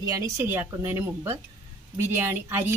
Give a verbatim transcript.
ബിരിയാണി ശരിയാക്കുന്നതിന് മുമ്പ് ബിരിയാണി അരി